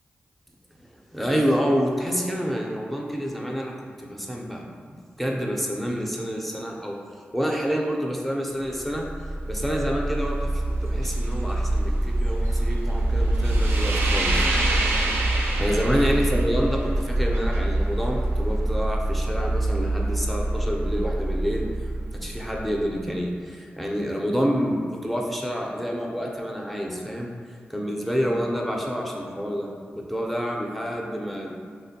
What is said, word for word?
ايوه اه وتحس كده يعني رمضان كده زمان انا كنت مثلا بقى بجد بستناه من السنه للسنه او وانا حاليا برضه بستناه من السنه للسنه. بس انا زمان كده وانا طفل كنت بحس ان هو احسن بكتير كده وبحس ليه طعم كده مختلف عن دلوقتي خالص. يعني زمان يعني في رمضان ده كنت فاكر ان انا يعني رمضان كنت بفضل العب في الشارع مثلا لحد الساعه اتناشر بالليل واحدة بالليل ما كانش في حد يقدر يعني. يعني رمضان كنت بقعد في الشارع زي ما وقت ما انا عايز فاهم. كان بالنسبه لي رمضان ده بعشقه عشان الحوار ده كنت بقعد العب لحد ما